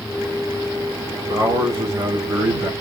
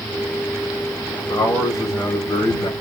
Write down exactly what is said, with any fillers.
Bowers is at his very best.